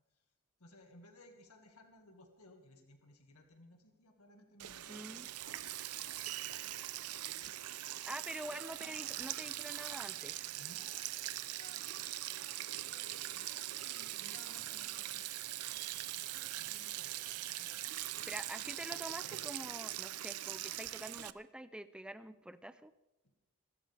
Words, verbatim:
Entonces, en vez de quizás dejarme el bosteo, y en ese tiempo ni siquiera el término existía, probablemente me... Mm. Ah, pero igual no te, no te dijeron nada antes. ¿Mm? Pero así te lo tomaste como, no sé, como que estáis tocando una puerta y te pegaron un portazo.